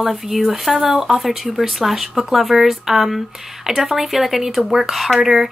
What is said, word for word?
all of you fellow author tubers slash book lovers. Um, I definitely feel like I need to work harder